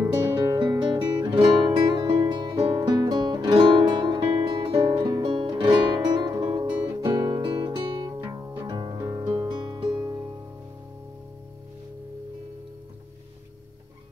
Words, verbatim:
(no speech)